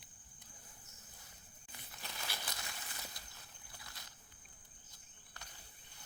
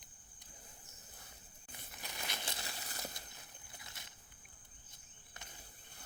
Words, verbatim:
(no speech)